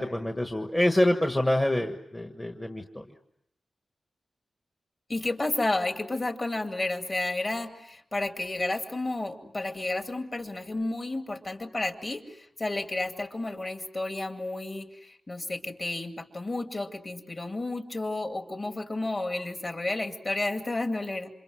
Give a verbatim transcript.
pues mete su... Ese era el personaje de, de, de- de mi historia. ¿Y qué pasaba? ¿Y qué pasaba con la bandolera? O sea, era para que llegaras como para que llegaras a ser un personaje muy importante para ti, o sea, ¿le creaste como alguna historia muy, no sé, que te impactó mucho, que te inspiró mucho, o cómo fue como el desarrollo de la historia de esta bandolera?